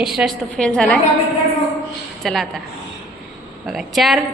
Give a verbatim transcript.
यशराज तो फेल झाला. चला आता बघा चार